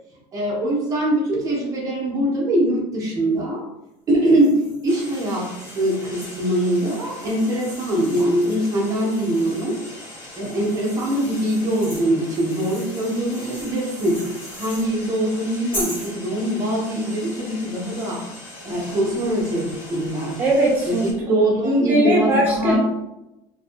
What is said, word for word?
Eee, o yüzden bütün tecrübelerim burada ve yurt dışında. İş hayatı kısmında enteresan, yani bunu senden dinliyorum. Eee, enteresan da bir bilgi olduğun için doğru söyleyebilirsin. Hangi ilde olduğunu bilmiyorum. Çünkü doğunun bazı illeri tabii ki daha da eee, konservatif iller. Evet. Çünkü doğduğun il biraz başka daha